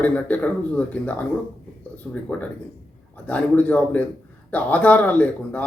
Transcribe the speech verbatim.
అడిగినట్టు ఎక్కడ రుజువు దొరికిందా అని కూడా సుప్రీంకోర్టు అడిగింది. దానికి కూడా జవాబు లేదు. అంటే ఆధారాలు లేకుండా